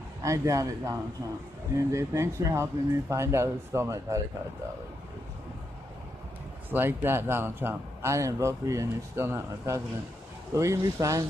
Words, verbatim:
I doubt it, Donald Trump. And they, thanks for helping me find out who stole my credit card, though. It's like that, Donald Trump. I didn't vote for you, and you're still not my president. But we can be friends.